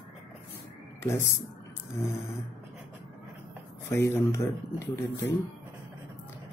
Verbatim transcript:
plus uh, five hundred divided by